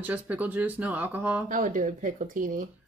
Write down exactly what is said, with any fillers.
Just pickle juice, no alcohol? I would do a pickle teeny.